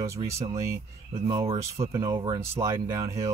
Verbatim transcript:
recently with mowers flipping over and sliding downhill.